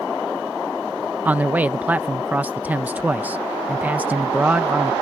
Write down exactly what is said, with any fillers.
On their way, the platform crossed the Thames twice and passed in the broad